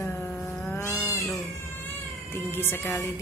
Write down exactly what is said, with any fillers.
Loh, tinggi sekali.